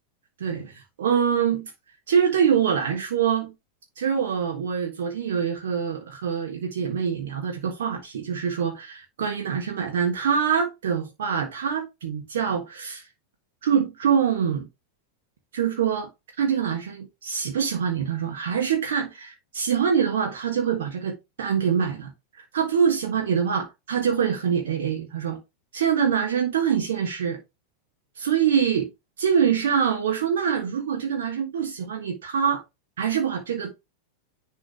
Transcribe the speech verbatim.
对，嗯，其实对于我来说，其实我我昨天有一和和一个姐妹也聊到这个话题，就是说关于男生买单，他的话，他比较注重，就是说看这个男生喜不喜欢你。他说还是看喜欢你的话，他就会把这个单给买了；他不喜欢你的话，他就会和你 A A。他说现在的男生都很现实，所以基本上我说，那如果这个男生不喜欢你，他还是把这个